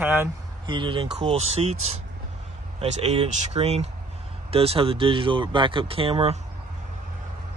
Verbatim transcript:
pad, heated and cool seats, nice eight inch screen. Does have the digital backup camera.